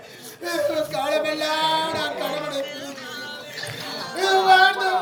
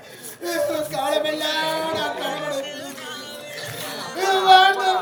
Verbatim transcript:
காலமெல்லாம் நான் கணவனை